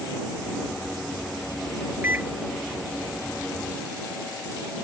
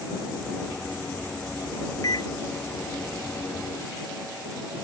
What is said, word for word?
(no speech)